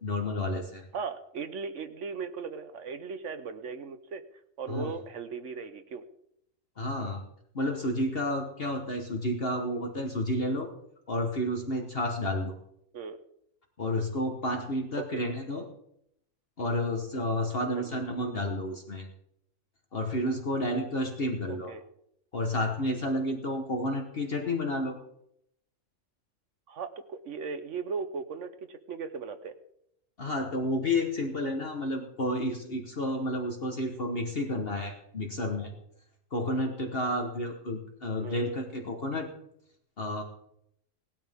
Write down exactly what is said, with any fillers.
Normal वाले से। हाँ, इडली इडली मेरे को लग रहा है हाँ, इडली शायद बन जाएगी मुझसे और वो हाँ हेल्दी भी रहेगी क्यों? हाँ, मतलब सूजी का क्या होता है, सूजी का वो होता है, सूजी ले लो और फिर उसमें छाछ डाल दो हुँ, और उसको पाँच मिनट तक ओके। रहने दो। और उस, अ, स्वाद अनुसार नमक डाल दो उसमें। और फिर उसको डायरेक्ट स्टीम कर लो। ओके। और साथ में ऐसा लगे तो कोकोनट की चटनी बना लो। हाँ, तो को ये ये ब्रो कोकोनट की चटनी कैसे बनाते हैं? हाँ तो वो भी एक सिंपल है ना, मतलब को- इस, इसको मतलब उसको सिर्फ मिक्स ही करना है मिक्सर में। कोकोनट का हुँ, ग्रेट करके कोकोनट